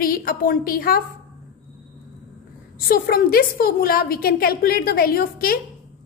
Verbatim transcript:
three upon T half. So from this formula we can calculate the value of K.